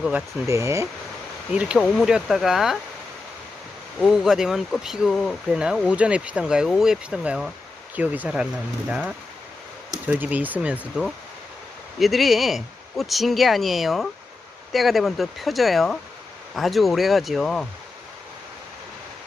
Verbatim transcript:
것 같은데 이렇게 오므렸다가 오후가 되면 꽃 피고 그러나 오전에 피던가요 오후에 피던가요 기억이 잘 안 납니다. 저희 집에 있으면서도 얘들이 꽃 진 게 아니에요. 때가 되면 또 펴져요. 아주 오래 가지요.